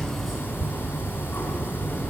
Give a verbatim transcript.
(no speech)